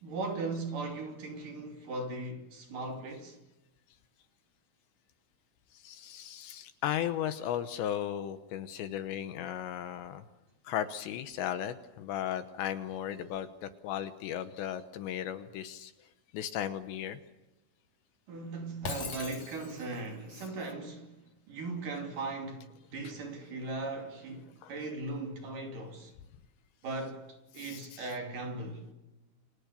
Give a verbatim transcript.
What else are you thinking for the small plates? I was also considering a carpsy salad, but I'm worried about the quality of the tomato this this time of year. Well, that's a valid concern. Sometimes you can find decent hila- he- heirloom tomatoes, but it's a gamble.